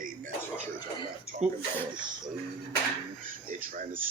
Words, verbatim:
Messengers. I'm not talking about the same. They're trying to